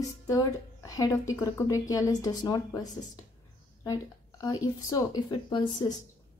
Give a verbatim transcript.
This third head of the coracobrachialis does not persist, right? Uh, if so, if it persists,